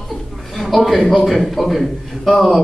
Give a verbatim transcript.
Okay, okay, okay. Uh,